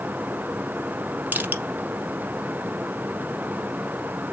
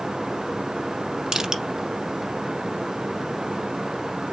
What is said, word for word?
(no speech)